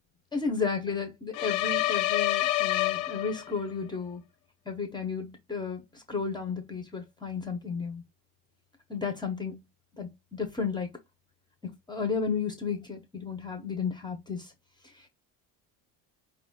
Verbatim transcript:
Yes, exactly. That the- every every uh, every scroll you do, every time you uh, scroll down the page, you will find something new. That's something that different. Like, like earlier when we used to be a kid, we don't have we didn't have this